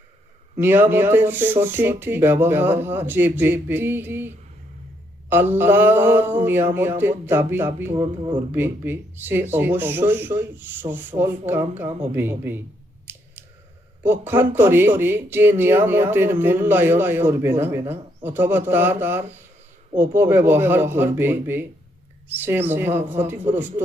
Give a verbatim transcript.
নিয়ামতের সঠিক ব্যবহার যে ব্যক্তি আল্লাহর নিয়ামতের দাবি পূরণ করবে সে অবশ্যই সফল কাম হবে। পক্ষান্তরে যে নিয়ামতের মূল্যায়ন করবে না অথবা তার অপব্যবহার করবে সে মহা ক্ষতিগ্রস্ত